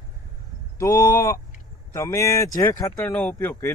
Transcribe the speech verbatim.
તો તમે જે ખાતરનો ઉપયોગ કર્યો